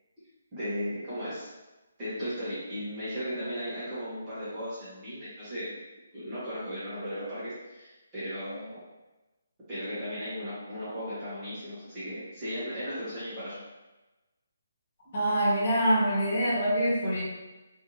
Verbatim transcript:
de, ¿cómo es? De Toy Story. Y me dijeron que también hay, hay como un par de juegos en Disney, no sé, no conozco bien los nombres de los parques, pero, pero que también hay unos, unos juegos que están buenísimos, así que sí, es, es nuestro sueño ir para allá. Ay, mirá, pero la idea de Rápido y Furioso.